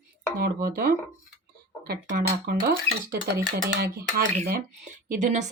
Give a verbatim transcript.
ನೋಡ್ಬೋದು ಕಟ್ ಮಾಡಿ ಹಾಕ್ಕೊಂಡು ಇಷ್ಟು ತರಿ ತರಿಯಾಗಿ ಆಗಿದೆ. ಇದನ್ನು